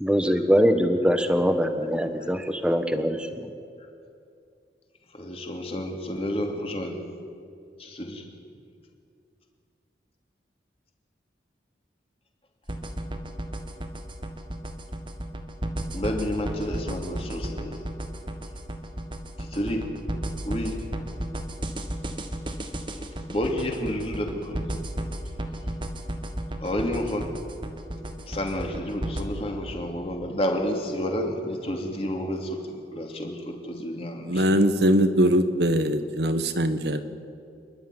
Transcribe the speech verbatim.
روزگاری درود بر شما بقیه عزیزان، خوشحالم کنار شما. فضل شما سنه جان، خوش آمدید. چطوری؟ ببینیم من چرا اسمت رو سوز دارم. چطوری؟ خوبی؟ باید یه خونه رو داد بکنید. آقای نیمو خانم سلامتی بود دوستان بفرمایید با شما بابا درباره سیگارن یه توضیح دیگه به ما بده سلطان بلخشان خود توضیح بدیم. من ضمن درود به جناب سنجر